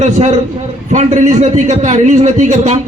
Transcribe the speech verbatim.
sir fund release નથી કરતા release નથી કરતા